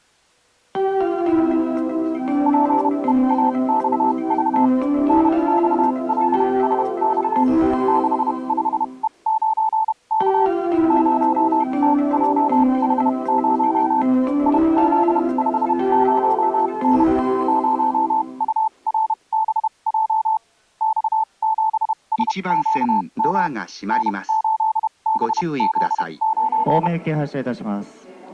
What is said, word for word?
いちばん線ドアが閉まります。ご注意ください。青梅行き発車いたします。